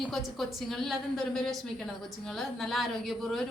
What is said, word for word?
ഈ കൊച്ചു കൊച്ചുങ്ങളിൽ അതെന്തോരം പേര് വിഷമിക്കണത്. കൊച്ചുങ്ങൾ നല്ല ആരോഗ്യപൂർവ്വം